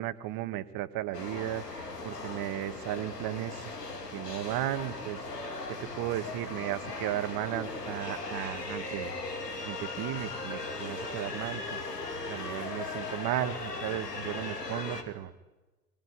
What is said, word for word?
a cómo me trata la vida, porque me salen planes que no van, pues, ¿qué te puedo decir? Me hace quedar mal ante, ante, ante ti, me, me, me hace quedar mal, pues, también me siento mal, ¿sabes? Yo no me escondo, pero